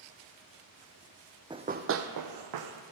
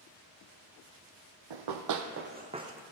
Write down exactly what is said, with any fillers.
(no speech)